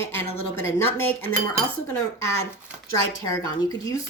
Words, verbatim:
and a little bit of nutmeg, and then we're also going to add dried tarragon. You could use